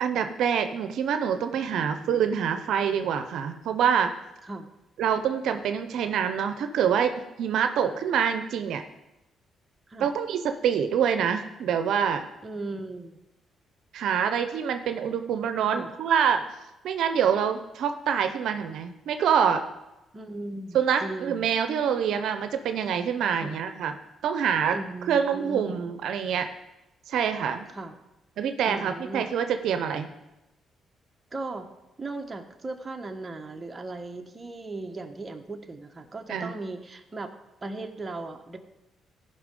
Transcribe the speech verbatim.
อันดับแรกหนูคิดว่าหนูต้องไปหาฟืนหาไฟดีกว่าค่ะเพราะว่าค่ะเราต้องจำเป็นต้องใช้น้ำเนาะถ้าเกิดว่าหิมะตกขึ้นมาจริงๆเนี่ยเราต้องค่ะมีสติด้วยนะแบบว่าอืมหาอะไรที่มันเป็นอุณหภูมิร้อนๆเพราะค่ะว่าไม่งั้นเดี๋ยวเราช็อกตายขึ้นมาทำไงไม่ก็อืมสุนัขจริงหรือแมวที่เราเลี้ยงอ่ะมันจะเป็นยังไงขึ้นมาอย่างเงี้ยค่ะค่ะต้องหาอืเครื่องนุ่มห่มมอะไรเงี้ยใช่ค่ะค่ะแล้วพี่แต่อืครับพี่แต่ม คิดว่าจะเตรียมอะไรก็นอกจากเสื้อผ้าหนาๆหรืออะไรที่อย่างที่แอมพูดถึงอะค่ะก็จะต้องมีอ่าแบบประเทศเราอะ